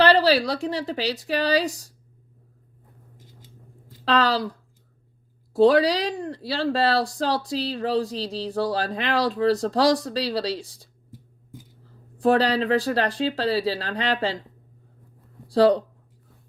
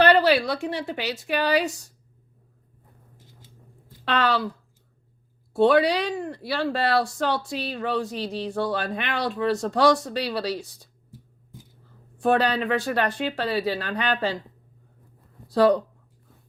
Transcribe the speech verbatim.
By the way, looking at debates, guys, um, Gordon, Young Bell, Salty, Rosie, Diesel, and Harold were supposed to be released for the anniversary of that shit, but it did not happen. So,